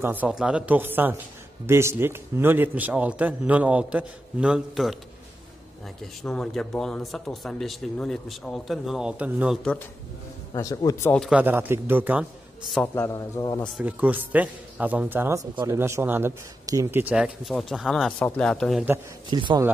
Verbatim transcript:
soatlari to'qson beshlik nol yetmish olti nol olti nol to'rt. Aka, shu nomerga bog'lansa to'qson beshlik nol yetmish olti nol olti nol to'rt. Mana shu o'ttiz olti kvadratlik do'kon soatlarini zo'rg'anasiga ko'rsatdi. Azonlarimiz ukorlar bilan shug'ullanib, kiyim-kechak, misol uchun hamma narsa sotilyapti. U yerda telefonlar